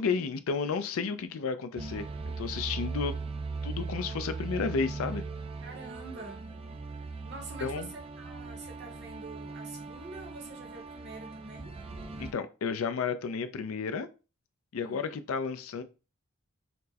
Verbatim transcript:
joguei, então eu não sei o que, que vai acontecer. Eu tô assistindo tudo como se fosse a primeira vez, sabe? Caramba! Nossa, mas então... você, tá, você tá vendo a segunda ou você já viu a primeira também? Então, eu já maratonei a primeira, e agora que tá lançando